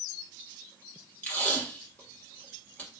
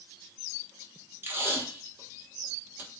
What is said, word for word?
(no speech)